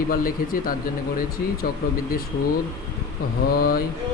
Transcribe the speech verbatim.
এবার লিখেছি তার জন্য করেছি। চক্রবৃদ্ধি সুদ হয়